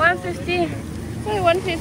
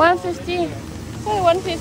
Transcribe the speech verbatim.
one fifty. Why one fifty?